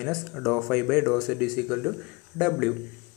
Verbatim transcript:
minus dou phi by dou z is equal to W.